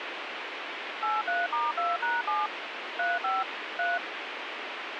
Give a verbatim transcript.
(no speech)